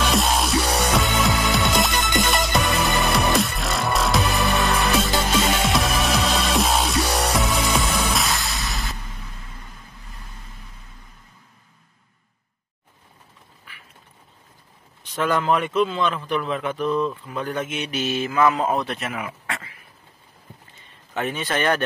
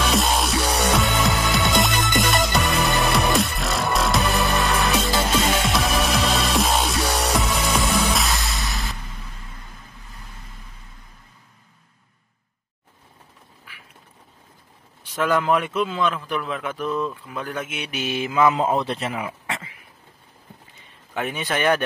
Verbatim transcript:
Assalamualaikum warahmatullahi wabarakatuh. Kembali lagi di Mamo Auto Channel. Kali ini saya ada